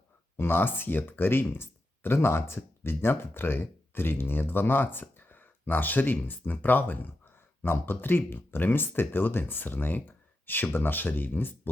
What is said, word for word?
У нас є така рівність. тринадцять відняти три дорівнює дванадцять. Наша рівність неправильна. Нам потрібно перемістити один сірник, щоб наша рівність була